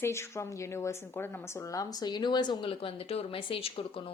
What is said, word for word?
Message from யூனிவர்ஸ்னு கூட நம்ம சொல்லலாம். ஸோ யூனிவர்ஸ் உங்களுக்கு வந்துட்டு ஒரு மெசேஜ் கொடுக்கணும்,